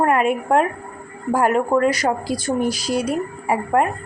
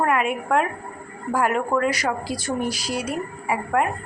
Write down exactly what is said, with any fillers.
এখন আরেকবার ভালো করে সব কিছু মিশিয়ে দিন একবার।